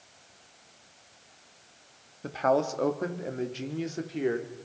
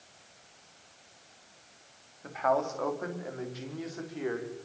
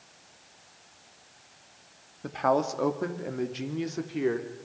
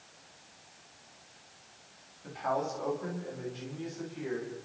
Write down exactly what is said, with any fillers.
The palace opened, and the genius appeared.